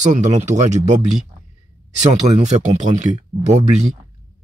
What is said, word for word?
personnes dans l'entourage de Bob Lee sont en train de nous faire comprendre que Bob Lee